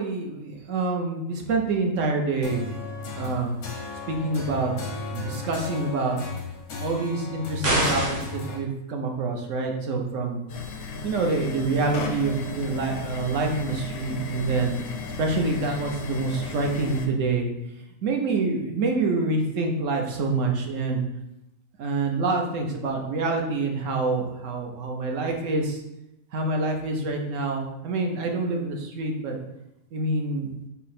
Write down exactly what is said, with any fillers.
Um, we spent the entire day um, speaking about, discussing about all these interesting topics that we've come across, right? So from, you know, the, the reality of the li- uh, life in the street, and then especially that was the most striking today, made me made me rethink life so much, and and a lot of things about reality and how how how my life is, how my life is right now. I mean, I don't live in the street, but I mean,